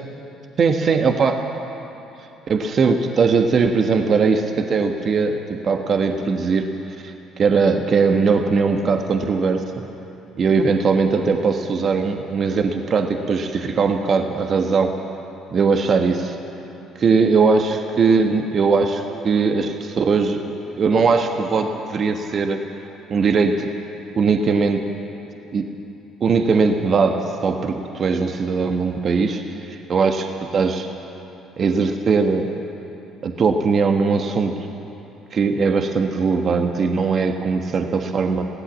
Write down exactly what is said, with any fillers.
Sim, sim, opá, eu percebo o que tu estás a dizer e, por exemplo, era isto que até eu queria, tipo, há bocado introduzir, que era, que é a minha opinião um bocado controversa, e eu eventualmente até posso usar um, um exemplo prático para justificar um bocado a razão de eu achar isso, que eu acho que, eu acho que as pessoas, eu não acho que o voto deveria ser um direito unicamente e- unicamente dado só porque tu és um cidadão de um país. Eu acho que tu estás a exercer a tua opinião num assunto que é bastante relevante e não é como, de certa forma,